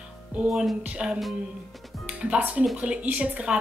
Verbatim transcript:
Und ähm, was für eine Brille ich jetzt gerade